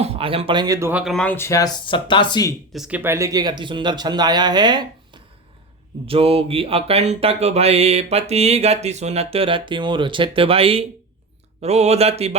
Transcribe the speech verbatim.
आज हम पढ़ेंगे दोहा क्रमांक सत्तासी, जिसके पहले की एक अति सुंदर छंद आया है। जोगी अकंटक भय पति गति सुनत रति मूर्छित भई रोदति